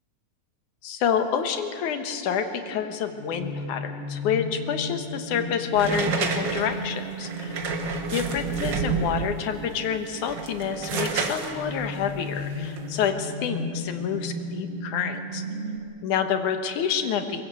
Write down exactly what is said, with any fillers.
So, ocean currents start because of wind patterns, which pushes the surface water in different directions. Differences in water temperature and saltiness make some water heavier, so it sinks and moves deep currents. Now, the rotation of the